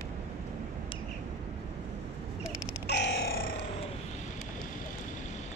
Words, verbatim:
(no speech)